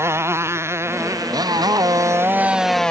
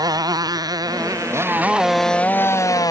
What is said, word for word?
(no speech)